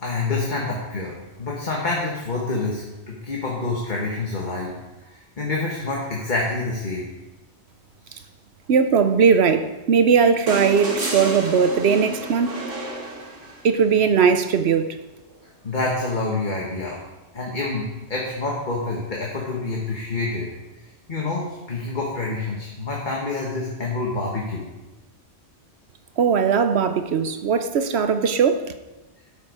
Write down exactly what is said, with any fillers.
I understand that fear, but sometimes it's worth the risk to keep up those traditions alive, even if it's not exactly the same. You're probably right. Maybe I'll try it for her birthday next month. It would be a nice tribute. That's a lovely idea. And even if it's not perfect, the effort will be appreciated. You know, speaking of traditions, my family has this annual barbecue. Oh, I love barbecues. What's the start of the show?